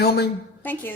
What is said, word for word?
Filming? Thank you.